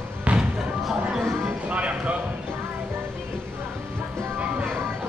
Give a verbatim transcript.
拿两颗。